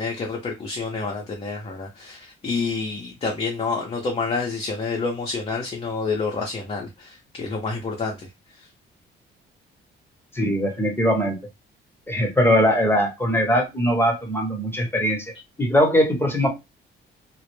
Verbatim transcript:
qué repercusiones van a tener, ¿verdad? Y también no, no tomar las decisiones de lo emocional, sino de lo racional, que es lo más importante. Sí, definitivamente. Eh, pero la- la- con la edad uno va tomando mucha experiencia. Y creo que tu próxima